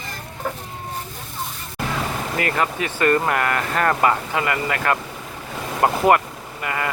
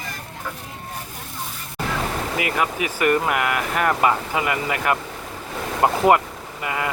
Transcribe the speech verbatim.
นี่ครับที่ซื้อมาห้าบาทเท่านั้นนะครับบักขวดนะฮะ